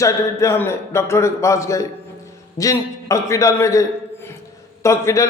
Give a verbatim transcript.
certificate पे हमने डॉक्टरों के पास गए, जिन हॉस्पिटल में गए तो हॉस्पिटल